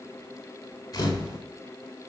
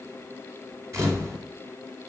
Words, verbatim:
(no speech)